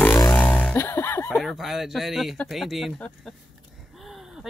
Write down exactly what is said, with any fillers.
Fighter pilot Jenny painting.